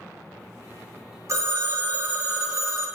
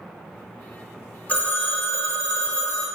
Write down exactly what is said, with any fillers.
(no speech)